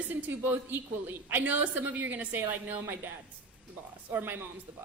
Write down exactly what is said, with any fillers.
listen to both equally. I know some of you are going to say, like, no, my dad's the boss, or my mom's the boss.